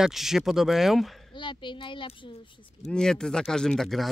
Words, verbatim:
Jak ci się podobają? Lepiej, najlepszy ze wszystkich. Nie, to za każdym tak gra.